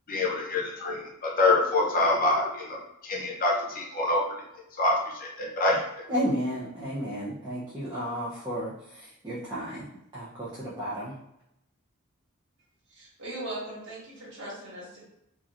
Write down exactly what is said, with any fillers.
being able to hear the dream a third or fourth time by, you know, Kimmy and Doctor T going over it again. So I appreciate that. But I Amen. Amen. Thank you uh, for your time. I'll go to the bottom. Well, you're welcome. Thank you for trusting us to